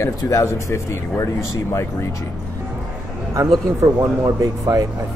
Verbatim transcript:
Of two thousand fifteen, where do you see Mike Ricci? I'm looking for one more big fight. I